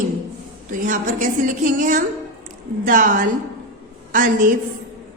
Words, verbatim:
तो यहाँ पर कैसे लिखेंगे हम? दाल, अलिफ,